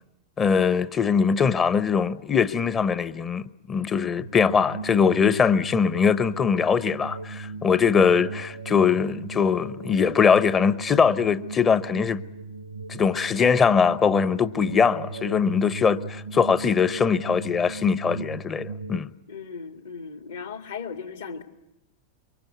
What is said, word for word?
呃，就是你们正常的这种月经上面的已经嗯就是变化，这个我觉得像女性你们应该更更了解吧。我这个就就也不了解，反正知道这个阶段肯定是这种时间上啊，包括什么都不一样了，所以说你们都需要做好自己的生理调节啊、心理调节之类的。嗯。嗯嗯，然后还有就是像你